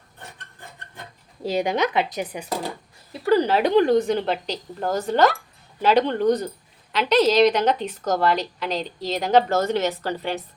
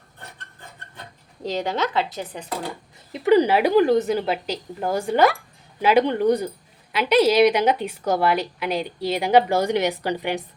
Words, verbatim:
ఈ విధంగా కట్ చేసేసుకున్నాం. ఇప్పుడు నడుము లూజును బట్టి బ్లౌజ్లో నడుము లూజు అంటే ఏ విధంగా తీసుకోవాలి అనేది ఈ విధంగా బ్లౌజ్ని వేసుకోండి ఫ్రెండ్స్.